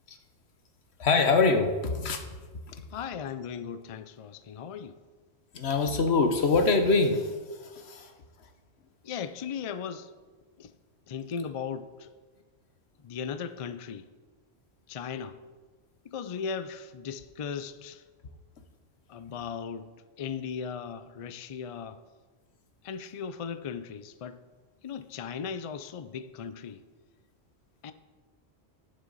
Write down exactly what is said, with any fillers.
Hi, how are you? Hi, I'm doing good. Thanks for asking. How are you? I'm also good. So, what are you doing? Yeah, actually, I was thinking about the another country, China, because we have discussed about India, Russia, and few of other countries. But you know, China is also a big country. And